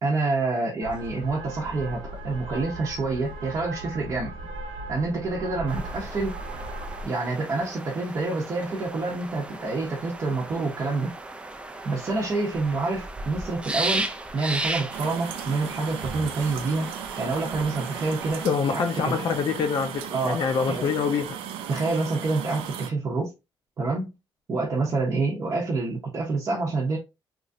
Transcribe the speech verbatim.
انا يعني ان هو التصحي هتبقى مكلفه شويه، هي خلي بالك مش هتفرق جامد، لان انت كده كده لما هتقفل يعني هتبقى نفس التكلفه تقريبا، بس هي الفكره كلها ان انت هتبقى ايه تكلفه الموتور والكلام ده. بس انا شايف انه عارف نصرف في الاول نعمل حاجه محترمه، نعمل حاجه التطوير الفني بيها. يعني اقول لك انا مثلا تخيل كده لو ما حدش عمل الحركه دي كده على فكره آه. يعني هيبقى مشهورين قوي بيها. تخيل مثلا كده انت قاعد في الكافيه في الروف تمام، وقت مثلا ايه وقافل ال... كنت قافل السقف عشان الدنيا